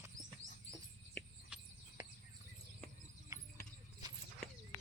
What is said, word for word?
(no speech)